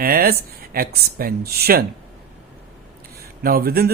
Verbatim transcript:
as expansion. Now within this